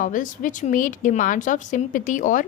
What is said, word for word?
novels which made demands of sympathy or